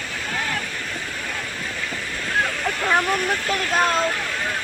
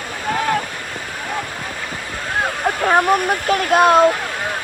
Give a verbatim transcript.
A camel must gotta go.